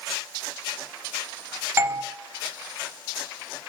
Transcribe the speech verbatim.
(no speech)